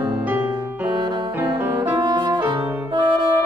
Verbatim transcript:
(no speech)